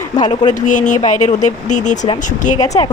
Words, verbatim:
ভালো করে ধুয়ে নিয়ে বাইরে রোদে দিয়ে দিয়েছিলাম, শুকিয়ে গেছে। এখন